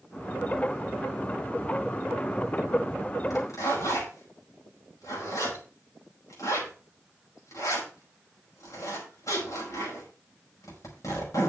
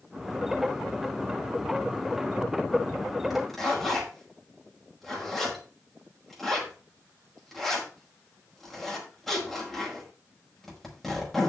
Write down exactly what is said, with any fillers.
(no speech)